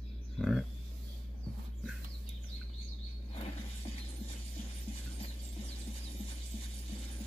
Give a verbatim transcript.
All right.